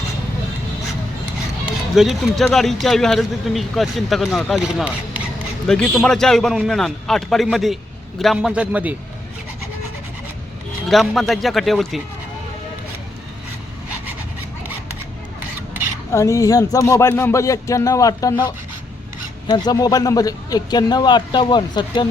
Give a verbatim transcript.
लगेच तुमच्या गाडीची चावी हरवली तर तुम्ही का चिंता करू नका, काळजी करू नका. लगेच तुम्हाला चावी बनवून मिळणार आटपाडीमध्ये, ग्रामपंचायतमध्ये, ग्रामपंचायतच्या कट्यावरती. आणि ह्यांचा मोबाईल नंबर एक्क्याण्णव अठ्ठ्याण्णव ह्यांचा मोबाईल नंबर एक्क्याण्णव अठ्ठावन्न सत्त्याण्णव